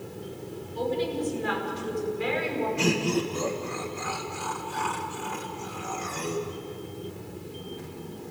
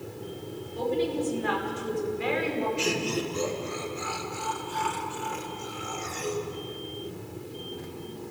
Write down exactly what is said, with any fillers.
Opening his mouth to its very warm.